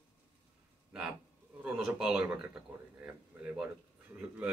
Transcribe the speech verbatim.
nämä runnosen pallon rakentaa koriin. Meillä ei vaan nyt